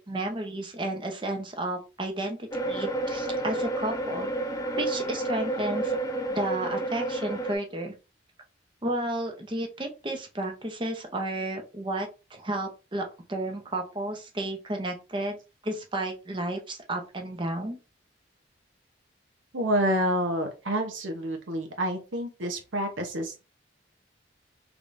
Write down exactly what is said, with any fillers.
memories, and a sense of identity as a couple, which strengthens the affection further. Well, do you think these practices are what help long-term couples stay connected despite life's up and down? Well, absolutely. I think these practices